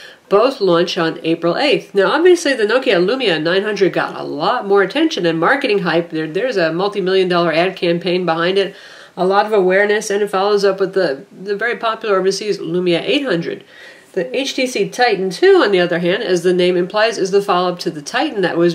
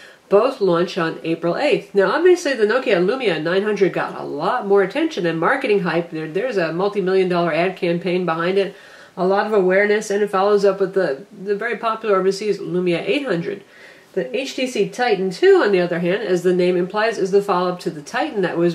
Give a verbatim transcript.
Both launched on April eighth. Now, obviously, the Nokia Lumia nine hundred got a lot more attention and marketing hype. There, there's a multi-million dollar ad campaign behind it, a lot of awareness, and it follows up with the, the very popular overseas Lumia eight hundred. The H T C Titan two, on the other hand, as the name implies, is the follow-up to the Titan that was